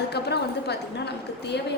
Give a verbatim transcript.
அதுக்கப்புறம் வந்து பார்த்திங்கன்னா நமக்கு தேவை